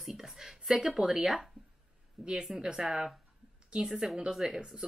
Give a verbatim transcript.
cositas. Sé que podría, diez, o sea, quince segundos de